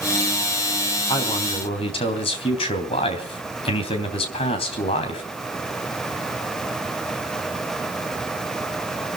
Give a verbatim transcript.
I wonder, will he tell his future wife anything of his past life?